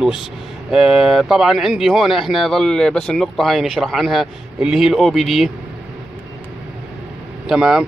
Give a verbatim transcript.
فلوس. آه طبعا عندي هون احنا ظل بس النقطة هاي نشرح عنها اللي هي الاو بي دي. تمام.